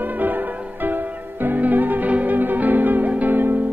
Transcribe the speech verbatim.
(no speech)